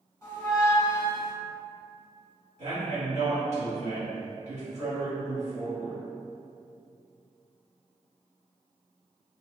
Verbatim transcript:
Then, and not till then, did Frederick move forward.